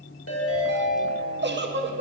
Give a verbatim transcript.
(no speech)